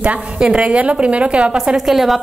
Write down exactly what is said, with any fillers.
En realidad lo primero que va a pasar es que le va a